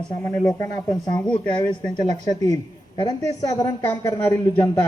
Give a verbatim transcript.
सामान्य लोकांना आपण सांगू त्यावेळेस त्यांच्या लक्षात येईल, कारण ते साधारण काम करणारी जनता